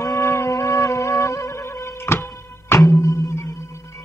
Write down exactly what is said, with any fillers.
(no speech)